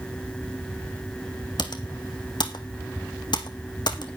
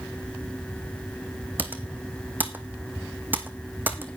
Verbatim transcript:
(no speech)